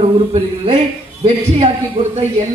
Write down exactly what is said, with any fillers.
உறுப்பினர்களை வெற்றியாக்கி கொடுத்த